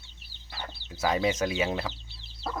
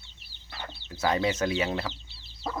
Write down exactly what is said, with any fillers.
เป็นสายแม่เสลียงนะครับ